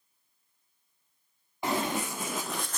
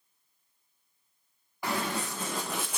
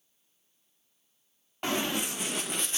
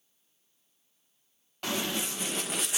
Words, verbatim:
(no speech)